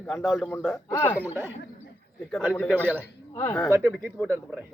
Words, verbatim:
கண்டாள்கிட்ட முண்டை முண்டை மట్టి அப்படி கீத்து போட்டு எடுத்து போறேன்.